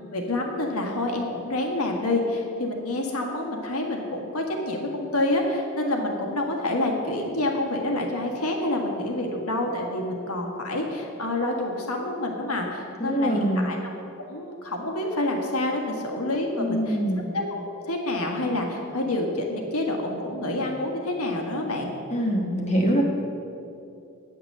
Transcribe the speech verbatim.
việc lắm nên là thôi em cũng ráng làm đi. Thì mình nghe xong á, mình thấy mình cũng có trách nhiệm với công ty á, nên là mình cũng đâu có thể là chuyển giao công việc đó lại cho ai khác hay là mình nghỉ việc được đâu, tại vì mình còn phải, ờ, lo cho cuộc sống của mình nữa mà. Nên là hiện tại Ừm, là mình cũng hổng có biết phải làm sao để mình xử lý, rồi mình sắp ừm. xếp công việc thế nào, hay là phải điều chỉnh cái chế độ ngủ nghỉ, ăn uống như thế nào nữa á bạn. Ừm, mình hiểu rồi.